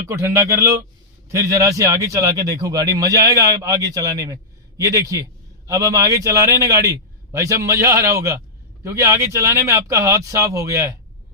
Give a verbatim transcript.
को ठंडा कर लो, फिर जरा से आगे चला के देखो गाड़ी, मजा आएगा आगे चलाने में। ये देखिए अब हम आगे चला रहे हैं ना गाड़ी, भाई साहब मजा आ रहा होगा क्योंकि आगे चलाने में आपका हाथ साफ हो गया है।